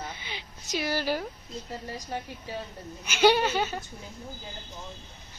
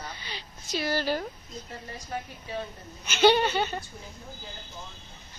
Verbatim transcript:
చూడు నిద్రలేసి నాకు ఇట్టే ఉంటుంది.